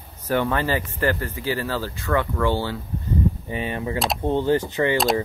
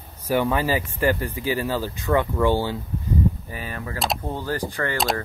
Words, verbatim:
So my next step is to get another truck rolling, and we're gonna pull this trailer